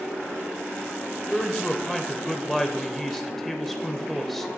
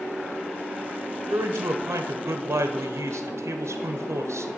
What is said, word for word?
Stir into a pint of good lively yeast a tablespoonful of